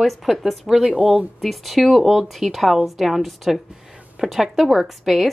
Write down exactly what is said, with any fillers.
always put this really old, these two old tea towels down just to protect the workspace.